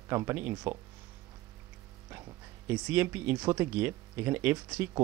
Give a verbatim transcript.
Company info. এই CMP ইনফোতে গিয়ে এখানে এফ থ্রি